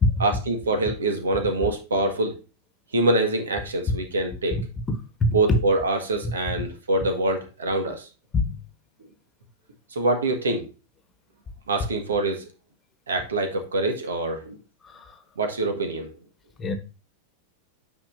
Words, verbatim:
Asking for help is one of the most powerful humanizing actions we can take, both for ourselves and for the world around us. So, what do you think asking for is act like of courage, or what's your opinion? Yeah.